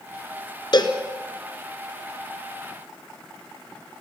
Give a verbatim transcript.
(no speech)